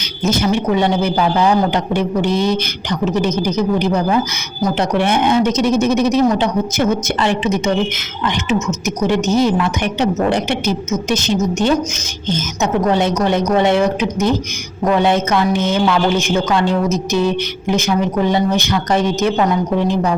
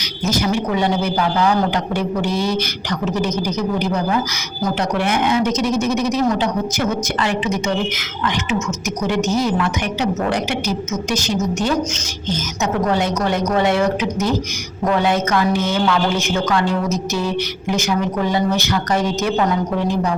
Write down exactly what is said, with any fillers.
স্বামীর কল্যাণ হবে। বাবা মোটা করে করে ঠাকুরকে ডেকে ডেকে বলি, বাবা মোটা করে দেখে দেখে দেখে দেখে দেখে মোটা হচ্ছে হচ্ছে আর একটু দিতে হবে, আর একটু ভর্তি করে দিয়ে মাথায় একটা বড় একটা টিপ পরতে সিঁদুর দিয়ে, তারপর গলায় গলায় গলায়ও একটু দিই, গলায় কানে মা বলেছিল কানেও দিতে, বলে স্বামীর কল্যাণ হয়ে শাঁখায় দিতে প্রণাম করে নি বাবা।